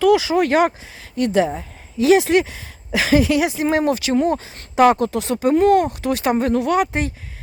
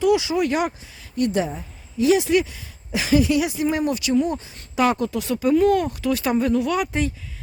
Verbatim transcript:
хто, що, як іде. Якщо, якщо ми мовчимо, так ото сопимо, хтось там винуватий,